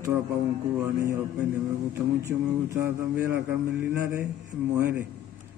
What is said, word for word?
Toda un cubanillo, los penes. Me gusta mucho, me gusta también la Carmen Linares en mujeres.